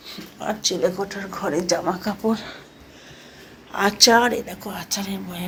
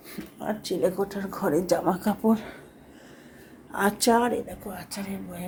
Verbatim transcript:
আর চিলেকোঠার ঘরে জামা কাপড়, আচার, এ দেখো আচারের বয়ে